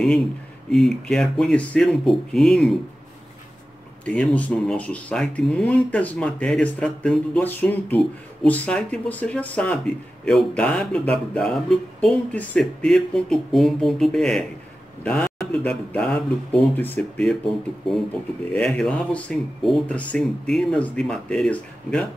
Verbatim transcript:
e quer conhecer um pouquinho, temos no nosso site muitas matérias tratando do assunto. O site você já sabe, é o w w w ponto i c p ponto com ponto b r. w w w ponto i c p ponto com ponto b r. Lá você encontra centenas de matérias gratuitas